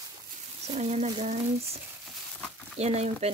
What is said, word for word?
So, ayan na guys. Yan na yung pen.